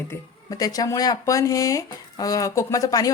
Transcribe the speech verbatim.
येते. मग त्याच्यामुळे आपण हे कोकमाचं पाणी